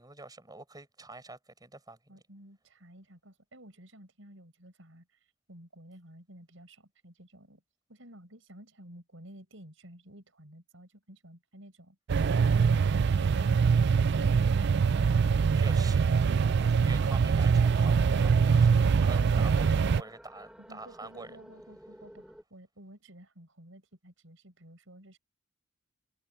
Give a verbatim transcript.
名字叫什么？我可以查一查，改天再发给你。嗯，查一查，告诉我。哎，我觉得这样听上去，我觉得反而我们国内好像现在比较少拍这种。我现在脑子想起来，我们国内的电影居然是一团的糟，就很喜欢拍那种。或者是打打韩国人。我我指的很红的题材，指的是比如说这是。